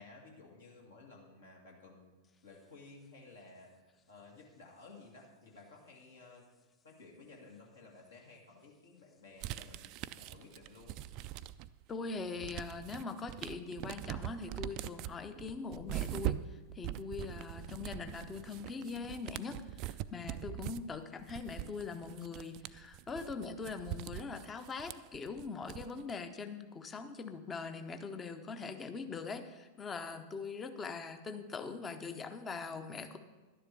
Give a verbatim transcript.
À, ví dụ như mỗi lần mà bà cần lời khuyên hay là, ờ, giúp đỡ gì đó thì bà có hay, ơ, nói chuyện với gia đình hông? Hay là bà sẽ hay hỏi ý kiến bạn bè hay là tự quyết định luôn? Tui thì, ờ, nếu mà có chuyện gì quan trọng á thì tui thường hỏi ý kiến của mẹ tui. Thì tui là trong gia đình là tui thân thiết với mẹ nhất, mà tui cũng tự cảm thấy mẹ tui là một người đối với tui mẹ tui là một người rất là tháo vát, kiểu, mọi cái vấn đề trên cuộc sống, trên cuộc đời này mẹ tui đều có thể giải quyết được ấy. Nên là tui rất là tin tưởng và dựa dẫm vào mẹ của